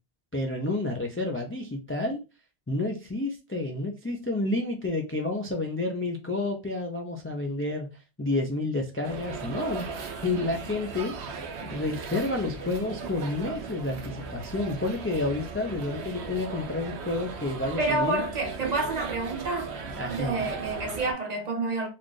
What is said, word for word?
Pero en una reserva digital no existe, no existe un límite de que vamos a vender mil copias, vamos a vender diez mil descargas, no. Y la gente reserva los juegos con meses de anticipación. Pone que ahorita de verdad que puede comprar el juego que vaya a salir. Pero ¿por qué? ¿Te puedo hacer una pregunta? Que, que, que sigas porque después me voy a